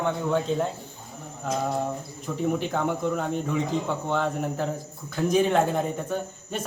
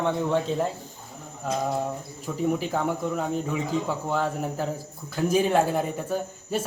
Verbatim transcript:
आम्ही उभा केला आहे. छोटी मोठी कामं करून आम्ही ढोलकी पकवाज नंतर खंजेरी लागणार आहे त्याचं जे